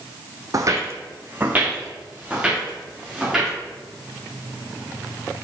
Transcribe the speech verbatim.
(no speech)